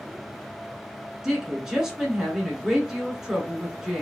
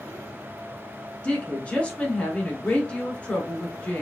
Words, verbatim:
Dick had just been having a great deal of trouble with Jane.